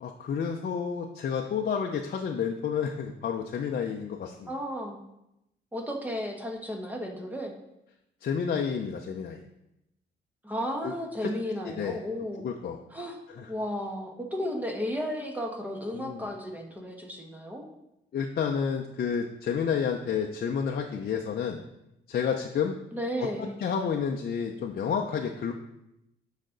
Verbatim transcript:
아 그래서 제가 또 다르게 찾은 멘토는 바로 제미나이인 것 같습니다. 아. 어떻게 찾으셨나요? 멘토를? 제미나이입니다, 제미나이. 그 아 챗지피티 제미나이요? 네. 그 오. 구글 거. 와. 어떻게 근데 AI가 그런 음. 음악까지 멘토를 해 줄 수 있나요? 일단은 그 제미나이한테 질문을 하기 위해서는 제가 지금 네. 어떻게 하고 있는지 좀 명확하게 글